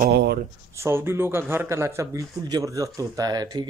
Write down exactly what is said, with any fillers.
और सऊदी लोग का घर का नक्शा बिल्कुल ज़बरदस्त होता है, ठीक है।